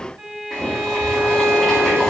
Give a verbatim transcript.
(no speech)